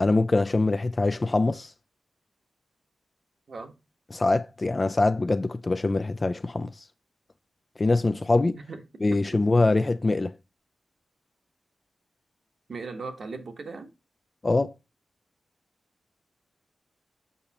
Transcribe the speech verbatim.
انا ممكن اشم ريحه عيش محمص. اه. ساعات يعني، انا ساعات بجد كنت بشم ريحه عيش محمص. في ناس من صحابي بيشموها ريحه مقله. مقلة اللي هو بتاع اللب وكده يعني. اه.